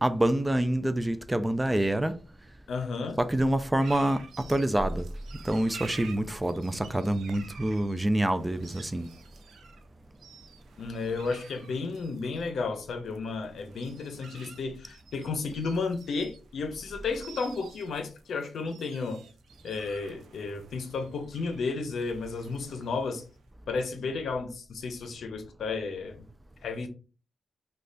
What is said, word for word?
a banda ainda do jeito que a banda era, uhum. só que de uma forma atualizada. Então isso eu achei muito foda, uma sacada muito genial deles, assim. Eu acho que é bem, bem legal, sabe? É, uma, é bem interessante eles ter, ter conseguido manter, e eu preciso até escutar um pouquinho mais, porque eu acho que eu não tenho... É, é, eu tenho escutado um pouquinho deles, é, mas as músicas novas parece bem legal. Não sei se você chegou a escutar, é Heavy,